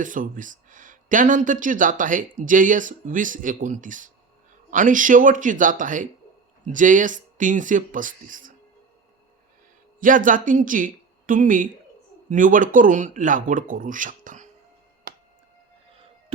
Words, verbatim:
सव्वीस. त्यानंतरची जात आहे जे एस वीस एकोणतीस आणि शेवटची जात आहे जे एस तीनशे पस्तीस. या जातींची तुम्ही निवड करून लागवड करू शकता.